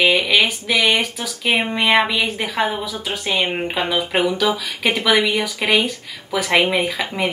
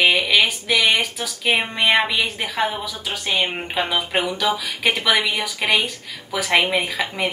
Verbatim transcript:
Eh, es de estos que me habíais dejado vosotros en, cuando os pregunto qué tipo de vídeos queréis, pues ahí me, me